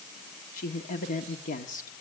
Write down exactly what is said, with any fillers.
She had evidently guessed